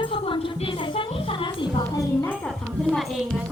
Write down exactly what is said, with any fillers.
ขบวนชุดดิเซชั่นที่คณะสีเผาไทยลินได้จัดทำขึ้นมาเองและ